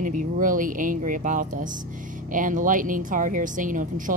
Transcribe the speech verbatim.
to be really angry about this. And the lightning card here is saying, you know, control